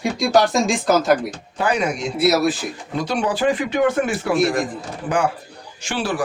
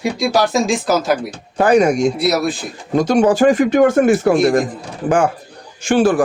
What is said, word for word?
Fifty percent discount থাকবে। তাই নাকি? জি অবশ্যই, নতুন বছরে ফিফটি পার্সেন্ট ডিসকাউন্ট দেবেন। বাহ, সুন্দর।